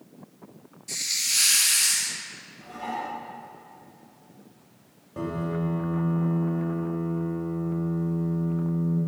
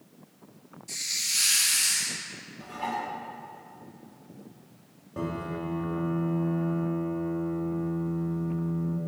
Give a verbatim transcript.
(no speech)